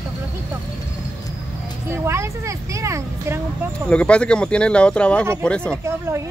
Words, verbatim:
Flojito. Igual esos se estiran, estiran un poco. Lo que pasa es que como tiene la otra abajo, por eso.